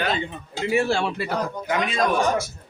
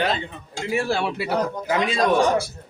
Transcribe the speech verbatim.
আমার প্লেটটা আমি নিয়ে যাবো।